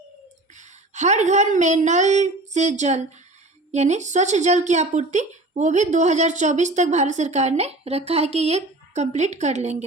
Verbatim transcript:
हर घर में नल से जल यानी स्वच्छ जल की आपूर्ति वो भी दो हज़ार चौबीस तक भारत सरकार ने रखा है कि ये कंप्लीट कर लेंगे।